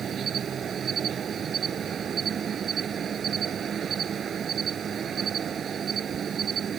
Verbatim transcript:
(no speech)